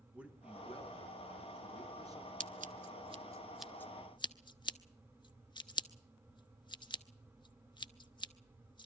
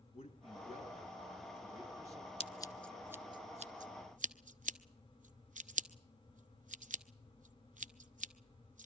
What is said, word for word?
Would it be well to wait for some?